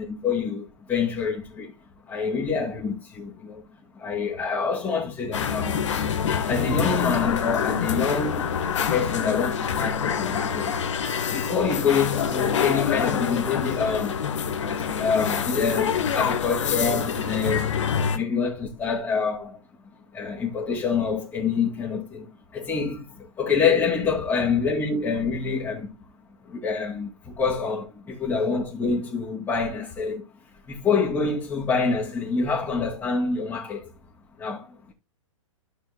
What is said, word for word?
before you venture into it. I really agree with you. You know, I, I also want to say that um, as a young man or as a young person that wants to start something business, before you go into any kind of business, maybe um, um, uh, agricultural business, maybe you want to start um, uh, importation of any kind of thing. I think okay. Let, let me talk. Um, let me um, really um, um, focus on people that want to go into buying and selling. Before you go into buying and selling, you have to understand your market. Now,